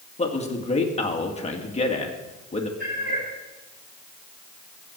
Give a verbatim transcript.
What was the great owl trying to get at when the